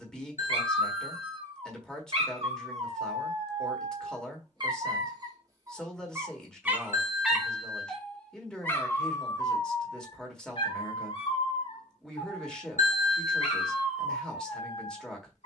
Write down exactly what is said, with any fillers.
The bee collects nectar and departs without injuring the flower, or its color, or scent. So let a sage dwell in his village. Even during our occasional visits to this part of South America, we heard of a ship, two churches, and a house having been struck.